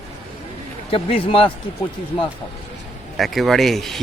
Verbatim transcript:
চব্বিশ মাস কি পঁচিশ মাস হবে একেবারে